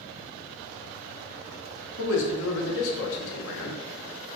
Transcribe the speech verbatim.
Who is to deliver the discourse?